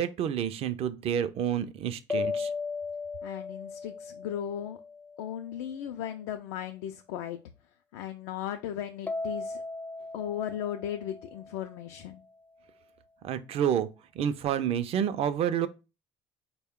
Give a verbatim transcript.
to listen to their own instincts. And instincts grow only when the mind is quiet and not when it is overloaded with information. Uh, true, information overload